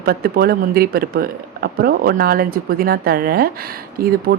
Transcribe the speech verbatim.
பத்து போல் முந்திரி பருப்பு, அப்புறம் ஒரு நாலஞ்சு புதினா தழை இது போட்டு